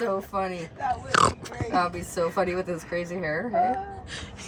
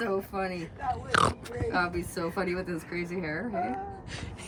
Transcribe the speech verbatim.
so funny. That would be great. That would be so funny with his crazy hair, hey?